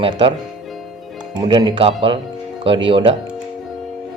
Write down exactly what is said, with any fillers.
meter, kemudian dikapel ke dioda.